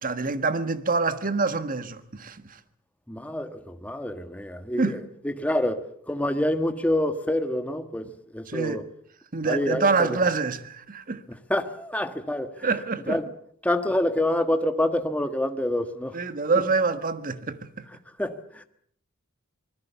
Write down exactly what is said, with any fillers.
O sea, directamente en todas las tiendas son de eso. Madre, oh, madre mía. Y, y claro, como allí hay mucho cerdo, ¿no? Pues eso... Sí, de, ahí, de todas ahí, las clases. Claro. Tanto de los que van a cuatro patas como los que van de dos, ¿no? Sí, de dos hay bastante.